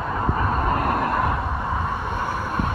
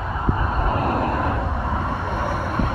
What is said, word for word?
(no speech)